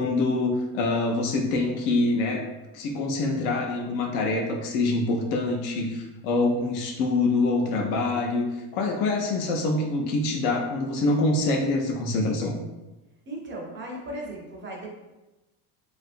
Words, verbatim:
Quando, hã, você tem que, né, se concentrar em alguma tarefa que seja importante, ou algum estudo ou trabalho, qual é qual é a sensação que vo que te dá quando você não consegue ter essa concentração?